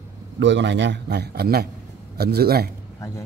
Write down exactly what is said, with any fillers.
đuôi con này nha, này ấn này, ấn giữ này, hai giây.